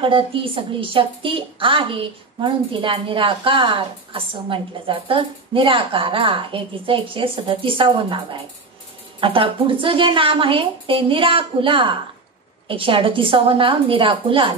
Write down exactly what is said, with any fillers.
कडे ती सगळी शक्ती आहे म्हणून तिला निराकार असं म्हटलं जातं. निराकारा हे तिचं एकशे सदतीसावं नाव आहे. आता पुढचं जे नाम आहे ते निराकुला. एकशे अडतीसावं नाव निराकुला.